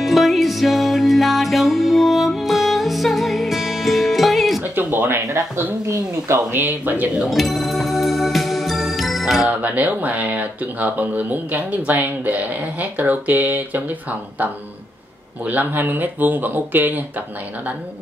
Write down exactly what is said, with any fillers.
Bây giờ là đầu mùa mưa rơi. Nói chung bộ này nó đáp ứng cái nhu cầu nghe và nhìn luôn. À, và nếu mà trường hợp mọi người muốn gắn cái van để hát karaoke trong cái phòng tầm mười lăm hai mươi mét vuông vẫn ok nha. Cặp này nó đánh